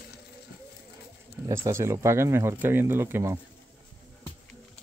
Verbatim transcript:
Y hasta se lo pagan mejor que habiéndolo quemado.